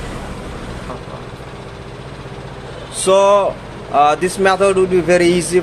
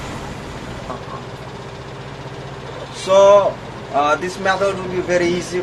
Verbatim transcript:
So uh, this method will be very easy